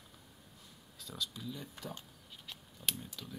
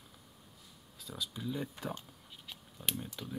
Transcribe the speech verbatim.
questa è la spilletta, la rimetto dentro.